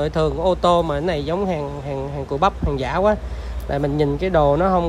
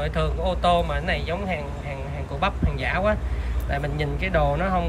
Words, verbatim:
Thường ô tô mà cái này giống hàng hàng hàng cùi bắp, hàng giả quá. Tại mình nhìn cái đồ nó không